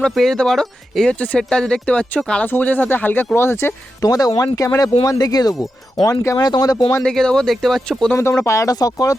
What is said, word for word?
তোমরা পেয়ে যেতে পারো। এই হচ্ছে সেটটা যে দেখতে পাচ্ছ, কালো সবুজের সাথে হালকা ক্রস আছে। তোমাদের অন ক্যামেরায় প্রমাণ দেখিয়ে দেবো, অন ক্যামেরায় তোমাদের প্রমাণ দেখিয়ে দেবো। দেখতে পাচ্ছ প্রথমে তোমরা পায়রাটা শক করো,